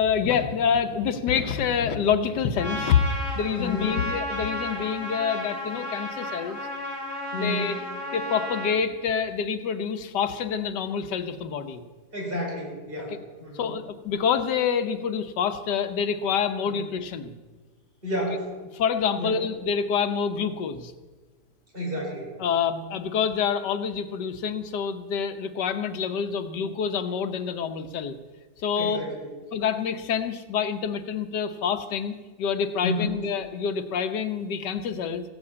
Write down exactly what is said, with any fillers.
Uh, yeah, uh, this makes uh, logical sense. The reason being, uh, the reason being uh, that you know cancer cells they they propagate, uh, they reproduce faster than the normal cells of the body. Exactly. Yeah. Okay. So uh, because they reproduce faster, they require more nutrition. Yeah. Okay. For example, yeah. they require more glucose. Exactly. Uh, because they are always reproducing, so the requirement levels of glucose are more than the normal cell. So, exactly. so that makes sense. By intermittent uh, fasting, you are depriving, mm-hmm. uh, you are depriving the cancer cells